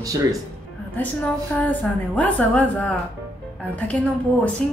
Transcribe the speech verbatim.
種類です。私のお母さんね、わざわざあのタケノコを新